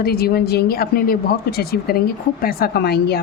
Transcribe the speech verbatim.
जीवन जिएंगे, अपने लिए बहुत कुछ अचीव करेंगे, खूब पैसा कमाएंगे आप।